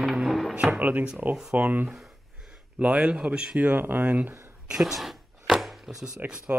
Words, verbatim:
Ich habe allerdings auch von Lyle habe ich hier ein Kit. Das ist extra